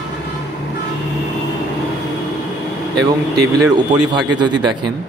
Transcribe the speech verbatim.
এবং টেবিলের উপরিভাগে যদি দেখেন